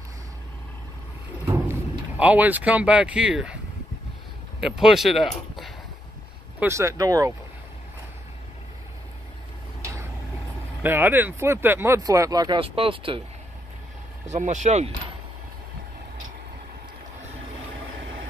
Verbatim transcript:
Always come back here and push it out. Push that door open. Now, I didn't flip that mud flap like I was supposed to, because I'm going to show you.